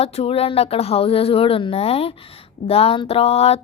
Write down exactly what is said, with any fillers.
చూడండి అక్కడ హౌసెస్ కూడా ఉన్నాయి. దాని తర్వాత